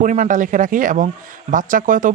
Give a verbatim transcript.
পরিমাণটা লিখে রাখি এবং বাচ্চা কত